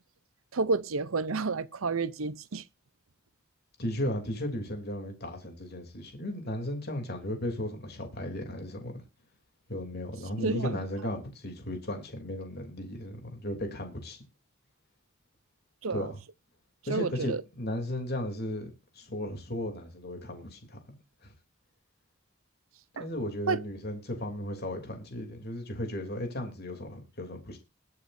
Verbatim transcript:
透过结婚然后来跨越阶级。的确啊，的确女生比较容易达成这件事情，因为男生这样讲就会被说什么小白脸还是什么的，有没有？然后你一个男生干嘛不自己出去赚钱，没有能力什么，就会被看不起。对啊，所以我觉得男生这样的是说了，所有男生都会看不起他们。但是我觉得女生这方面会稍微团结一点，就是就会觉得说，哎，这样子有什么有什么不